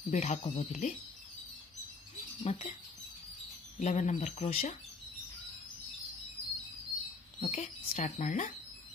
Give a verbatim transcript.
Bead ಹಾಕೋಬೋದಿಲ್ಲಿ. ಮತ್ತು eleven number crochet. Okay, start ಮಾಡೋಣ.